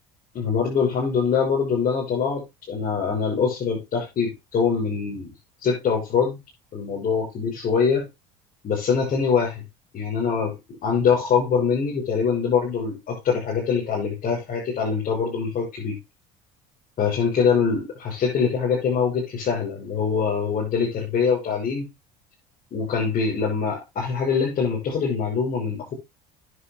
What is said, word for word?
انا برضو الحمد لله، برضو اللي انا طلعت، انا انا الاسره بتاعتي بتتكون من ستة افراد. الموضوع كبير شويه، بس انا تاني واحد. يعني انا عندي اخ اكبر مني، وتقريبا دي برضو اكتر الحاجات اللي اتعلمتها في حياتي اتعلمتها برضو من اخويا الكبير. فعشان كده ال- حسيت ان في حاجات ياما وجت لي سهله، اللي هو هو ادالي تربيه وتعليم. وكان بي لما احلى حاجه اللي انت لما بتاخد المعلومه من اخوك